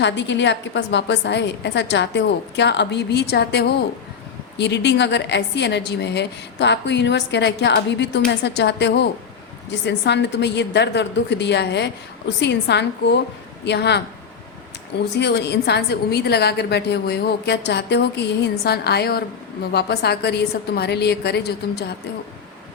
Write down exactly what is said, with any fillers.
शादी के लिए आपके पास वापस आए, ऐसा चाहते हो क्या? अभी भी चाहते हो? ये रीडिंग अगर ऐसी एनर्जी में है तो आपको यूनिवर्स कह रहा है क्या अभी भी तुम ऐसा चाहते हो? जिस इंसान ने तुम्हें ये दर्द और दुख दिया है उसी इंसान को यहाँ उसी इंसान से उम्मीद लगा कर बैठे हुए हो। क्या चाहते हो कि यही इंसान आए और वापस आकर ये सब तुम्हारे लिए करे जो तुम चाहते हो?